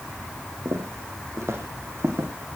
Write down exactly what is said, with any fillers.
(no speech)